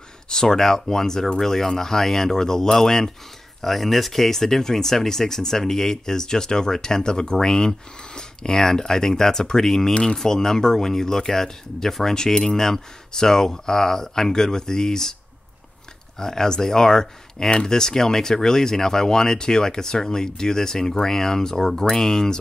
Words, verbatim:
sort out ones that are really on the high end or the low end. Uh, in this case, the difference between seventy-six and seventy-eight is just over a tenth of a grain. And I think that's a pretty meaningful number when you look at differentiating them. So uh, I'm good with these uh, as they are. And this scale makes it really easy. Now, if I wanted to, I could certainly do this in grams or grains